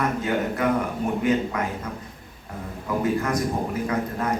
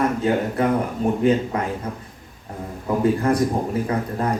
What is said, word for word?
เยอะก็หมุนเวียนไปครับกองบินห้าสิบหกวันนี้ก็จะได้